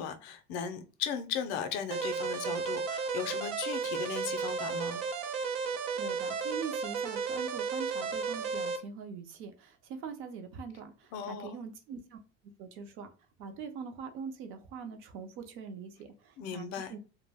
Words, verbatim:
短，能真正的站在对方的角度，有什么具体的练习方法吗？有的，可以练习一下专注观察对方的表情和语气，先放下自己的判断，还可以哦，用镜像技术，就是说啊，把对方的话用自己的话呢重复确认理解，啊，明白。提醒